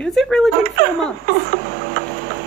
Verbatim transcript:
Has it really been four months?